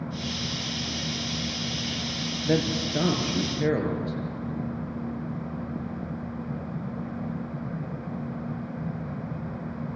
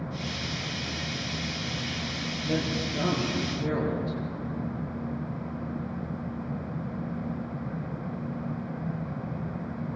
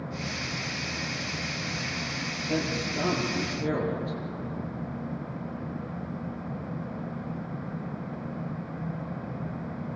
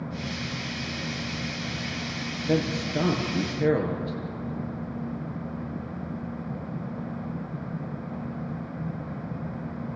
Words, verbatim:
That astoundingly paralyzed him.